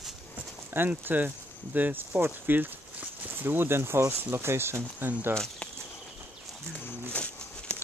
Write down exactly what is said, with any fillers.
and uh, the sport field, the wooden horse location, and there.